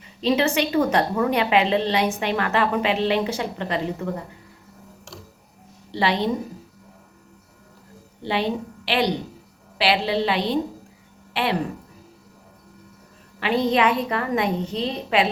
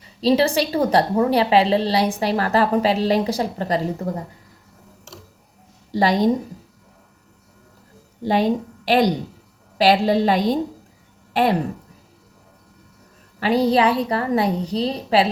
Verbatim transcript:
Intersect होतात म्हणून या पॅरलल लाईन्स नाही. मग आता आपण पॅरलल लाईन कशा प्रकारे लिहितो बघा. Line line L parallel line M आणि ही आहे का नाही, ही पॅरलल